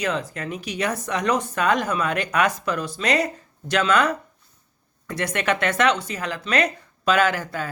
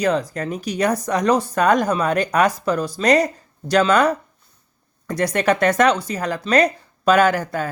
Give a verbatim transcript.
Years, यानी कि यह सालों साल हमारे आस पड़ोस में जमा जैसे का तैसा उसी हालत में पड़ा रहता है।